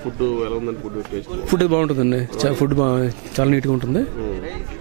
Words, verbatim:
Food ఎలా ఉందండి? Food taste food బాగుంటుందండి. ఫుడ్ చాలా నీట్గా ఉంటుంది.